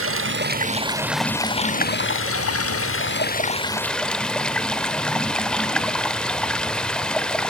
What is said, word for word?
(no speech)